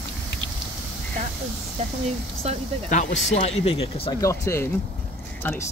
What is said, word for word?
That was definitely slightly bigger. That was slightly bigger because I got in and it's